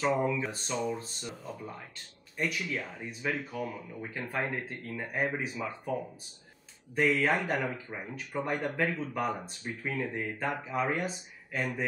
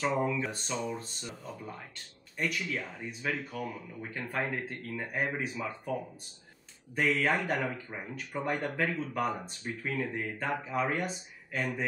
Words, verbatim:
strong source of light. H D R is very common. We can find it in every smartphones. The high dynamic range provides a very good balance between the dark areas and the